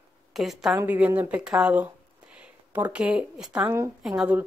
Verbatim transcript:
que están viviendo en pecado, porque están en adulterio.